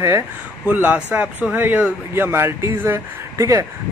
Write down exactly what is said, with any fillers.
है वो लासा एप्सो है या या माल्टीज़ है, ठीक है।